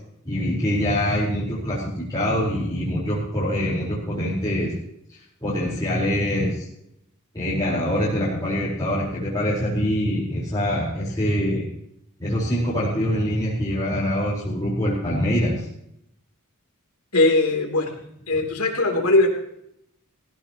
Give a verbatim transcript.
y vi que ya hay muchos clasificados y, y muchos, pro- eh, muchos potentes, potenciales eh, ganadores de la Copa Libertadores. ¿Qué te parece a ti esa, ese, esos cinco partidos en línea que lleva ganado en su grupo el Palmeiras? Eh, bueno, eh, tú sabes que la Copa Libertadores